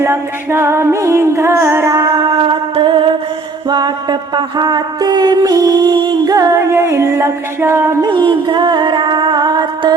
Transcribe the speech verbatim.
लक्ष्मी घरात वाट पाहते मी ग, येईल लक्ष्मी घरात.